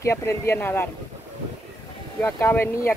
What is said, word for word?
que aprendí a nadar. Yo acá venía